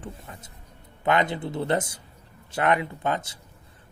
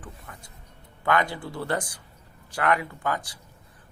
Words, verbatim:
into पाँच, पाँच into दो दस, चार इंटू पाँच